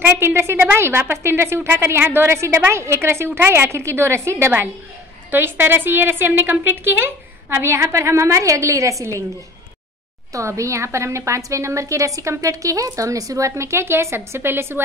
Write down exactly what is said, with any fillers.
गए, तीन रस्सी दबाई, वापस तीन रस्सी उठाकर यहाँ दो रस्सी दबाई, एक रस्सी उठाई, आखिर की दो रस्सी दबा ली। तो इस तरह से ये रस्सी हमने कंप्लीट की है। अब यहाँ पर हम हमारी अगली रस्सी लेंगे। तो अभी यहाँ पर हमने पांचवें नंबर की रस्सी कंप्लीट की है। तो हमने शुरुआत में क्या किया है, सबसे पहले शुरुआत